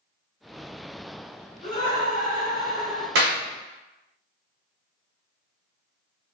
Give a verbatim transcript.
(no speech)